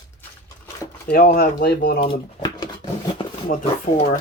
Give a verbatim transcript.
They all have labeled on the what they're for.